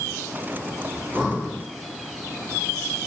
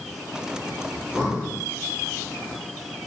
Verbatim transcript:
(no speech)